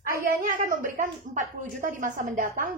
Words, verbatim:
Ayahnya akan memberikan empat puluh juta di masa mendatang